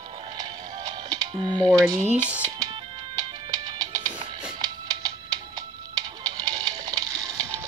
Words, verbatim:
More of these.